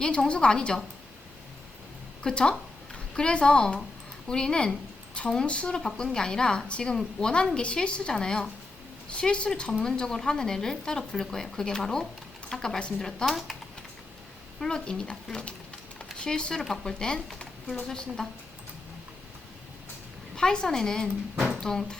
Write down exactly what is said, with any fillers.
얘는 정수가 아니죠. 그쵸? 그래서 우리는 정수로 바꾸는 게 아니라 지금 원하는 게 실수잖아요. 실수를 전문적으로 하는 애를 따로 부를 거예요. 그게 바로 아까 말씀드렸던 플롯입니다. 플롯. 실수를 바꿀 땐 플롯을 쓴다. 파이썬에는 보통